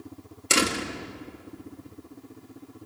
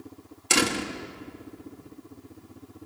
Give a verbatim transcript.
(no speech)